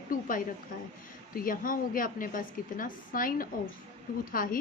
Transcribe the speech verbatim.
to पाई रखा है, तो यहाँ हो गया अपने पास कितना, साइन ऑफ टू था ही